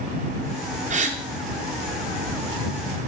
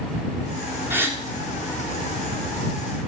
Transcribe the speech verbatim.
(no speech)